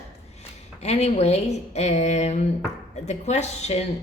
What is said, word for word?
Anyway, um, the question